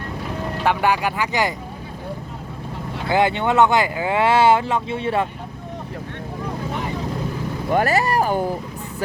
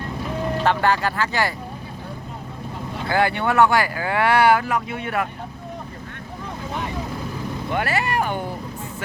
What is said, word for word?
ตำดากันฮักใช่เอออยู่ว่าล็อกไว้เออมันล็อกอยู่อยู่ดอกพอแล้ว